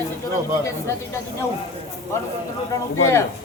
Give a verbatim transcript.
નથી